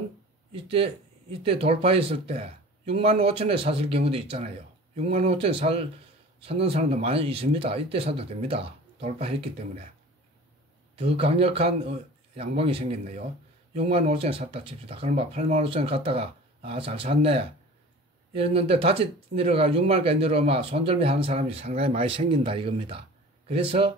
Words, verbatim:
이때 이때 돌파했을 때 육만 오천에 샀을 경우도 있잖아요. 육만 오천에 살 사는 사람도 많이 있습니다. 이때 사도 됩니다. 돌파했기 때문에 더 강력한 어, 양봉이 생겼네요. 육만 오천에 샀다 칩시다. 그러면 팔만 오천에 갔다가 아, 잘 샀네 이랬는데 다시 내려가 육만까지 내려오면 손절매 하는 사람이 상당히 많이 생긴다 이겁니다. 그래서